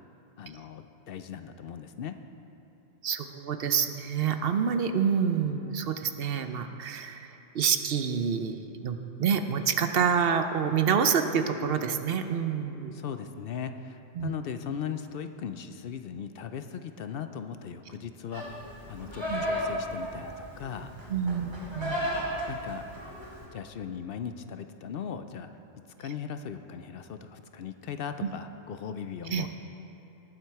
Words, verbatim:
あの、大事なんだと思うんですね。そうですね。あんまり、うん、そうですね。まあ、意識のね、持ち方を見直すっていうところですね。うん。そうですね。うん。なので、そんなにストイックにしすぎずに、食べ過ぎたなと思った翌日は、あの、ちょっと調整してみたりとか、うんうん。なんか、じゃあ週に毎日食べてたのを、じゃあいつかに減らそう、よっかに減らそうとか、ふつかにいっかいだとか、ご褒美日をもええ。